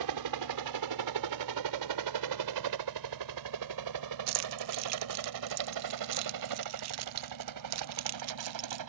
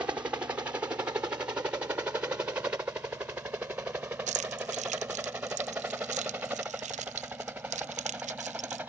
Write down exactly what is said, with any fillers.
(no speech)